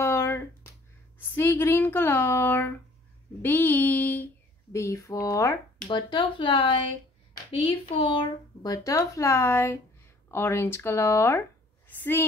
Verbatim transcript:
C. Green color. B. B for butterfly. B for butterfly. Orange color. C.